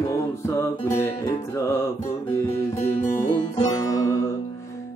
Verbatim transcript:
olsa, bre etrafı bizim olsa.